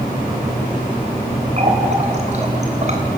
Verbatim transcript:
(no speech)